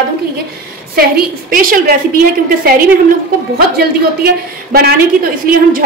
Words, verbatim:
कि ये सहरी स्पेशल रेसिपी है, क्योंकि सहरी में हम लोग को बहुत जल्दी होती है बनाने की, तो इसलिए हम